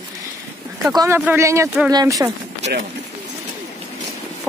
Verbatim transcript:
В каком направлении отправляемся? Прямо.